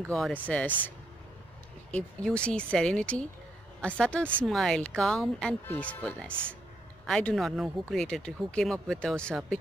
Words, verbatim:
Goddesses. If you see serenity, a subtle smile, calm and peacefulness. I do not know who created, who came up with those uh, pictures.